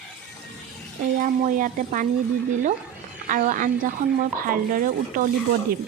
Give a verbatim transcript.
এয়া মই ইয়াতে পানী দি দিলোঁ আৰু আঞ্জাখন মই ভালদৰে উতলিব দিম।